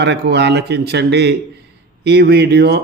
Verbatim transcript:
వరకు ఆలకించండి. ఈ వీడియో